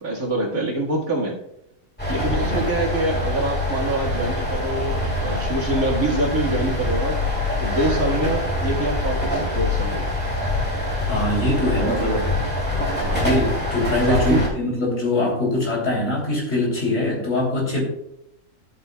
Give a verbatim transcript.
ऐसा तो रहता है लेकिन बहुत कम है। लेकिन उसमें क्या है कि अगर आप मान लो आप ज्वाइन कर रहे हो शुरू शुरू में बीस हजार में भी ज्वाइन कर रहे हो तो दो साल में एक लाख पाँच हजार दो साल में। हाँ ये तो है, मतलब ये जो प्राइवेट जो मतलब जो आपको कुछ आता है ना, आपकी स्किल अच्छी है तो आपको अच्छे